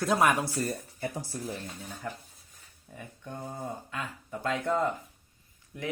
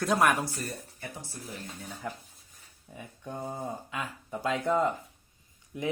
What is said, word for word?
คือถ้ามาต้องซื้อแอดต้องซื้อเลยอย่างนี้นะครับแล้วก็อ่ะต่อไปก็